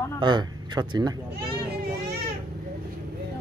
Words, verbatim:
ờ chót chín này